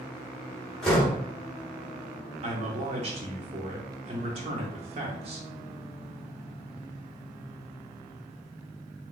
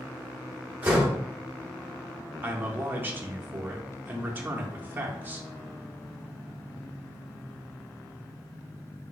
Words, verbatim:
I am obliged to you for it, and return it with thanks.